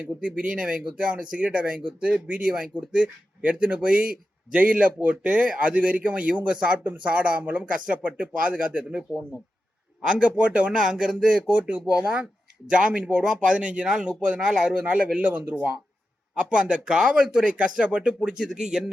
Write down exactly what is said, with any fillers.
கொடுத்து பிரியாணி வாங்கி கொடுத்து அவனுக்கு சிகரெட்டை வாங்கி கொடுத்து பீடியை வாங்கி கொடுத்து எடுத்துன்னு போய் ஜெயிலில் போட்டு அது வரைக்கும் இவங்க சாப்பிட்டும் சாடாமலும் கஷ்டப்பட்டு பாதுகாத்து எடுத்துன்னு போய் போடணும். அங்கே போட்டவொடனே அங்கேருந்து கோர்ட்டுக்கு போவான், ஜாமீன் போடுவான், பதினஞ்சு நாள் முப்பது நாள் அறுபது நாளில் வெளில வந்துடுவான். அப்போ அந்த காவல்துறை கஷ்டப்பட்டு பிடிச்சதுக்கு என்ன